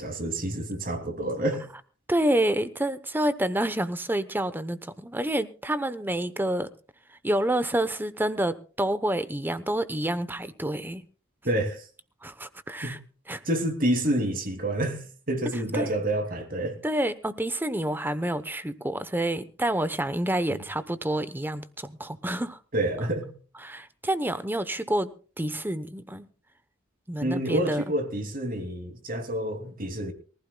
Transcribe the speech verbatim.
小时其实是差不多的。对，这是会等到想睡觉的那种，而且他们每一个游乐设施真的都会一样，都一样排队。对，就是迪士尼奇观，就是大家对都要排队。对哦，迪士尼我还没有去过，所以但我想应该也差不多一样的状况。对啊，像你有你有去过迪士尼吗？你们那嗯，我边的？有去过迪士尼，加州迪士尼。